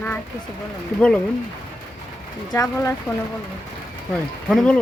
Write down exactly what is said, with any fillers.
না কিছু বলবো কি বলবো যা বলার ফোনে বলবো ফোনে বলবো